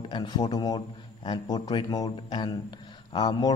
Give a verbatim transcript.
and photo mode and portrait mode and uh, more